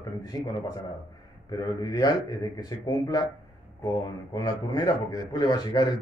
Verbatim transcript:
treinta y cinco no pasa nada, pero lo ideal es de que se cumpla con, con la turnera, porque después le va a llegar el